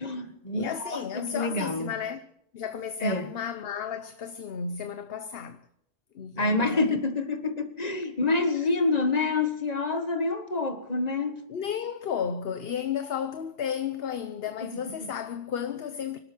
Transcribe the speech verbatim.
E assim, Nossa, que legal. ansiosíssima, né? Já comecei a É. arrumar a mala, tipo assim, semana passada. E já Ai, ima bora. imagino, né, ansiosa nem um pouco, né. Nem um pouco, e ainda falta um tempo ainda, mas você sabe o quanto eu sempre